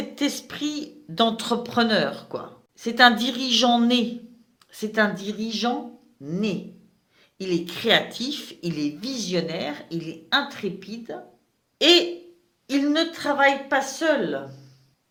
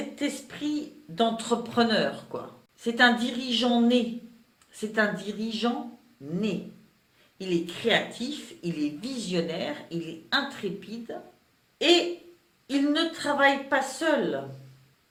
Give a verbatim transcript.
cet esprit d'entrepreneur, quoi. C'est un dirigeant né. C'est un dirigeant né. Il est créatif, il est visionnaire, il est intrépide et il ne travaille pas seul.